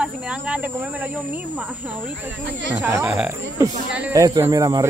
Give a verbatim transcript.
Si me dan ganas de comérmelo yo misma, ahorita es un chicharrón. Esto es, mira, más rico.